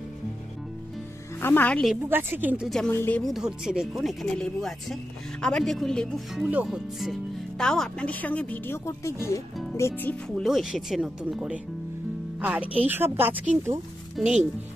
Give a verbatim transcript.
আমার লেবু গাছে কিন্তু যেমন লেবু ধরছে, দেখুন এখানে লেবু আছে, আবার দেখুন লেবু ফুলও হচ্ছে। তাও আপনাদের সঙ্গে ভিডিও করতে গিয়ে দেখছি ফুলও এসেছে নতুন করে। আর এই সব গাছ কিন্তু নেই,